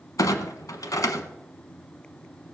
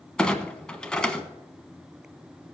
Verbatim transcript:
(no speech)